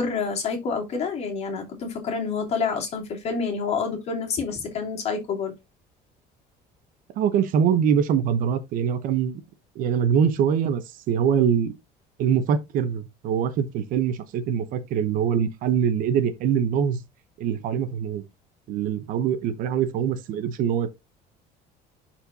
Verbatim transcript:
دكتور سايكو او كده، يعني انا كنت مفكره ان هو طالع اصلا في الفيلم، يعني هو اه دكتور نفسي بس كان سايكو برضه. هو كان خمورجي باشا مخدرات، يعني هو كان يعني مجنون شوية، بس هو ال- المفكر. هو واخد في الفيلم شخصية المفكر اللي هو المحلل اللي قدر يحل اللغز اللي حواليه ما فهموه، اللي حاولوا اللي حواليه حاولوا يفهموه بس ما قدروش ان هو